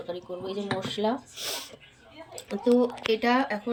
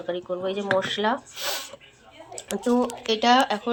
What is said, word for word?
তরকারি করবো। এই যে মশলা, তো এটা এখন